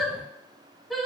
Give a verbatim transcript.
(no speech)